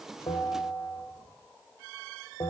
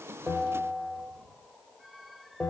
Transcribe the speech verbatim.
(no speech)